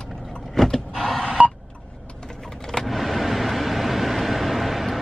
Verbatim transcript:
(no speech)